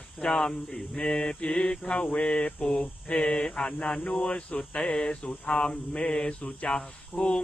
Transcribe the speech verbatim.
จำติเมภิกขเวปุเพอนันนุสุเตสุธรรมเมสุจักขุ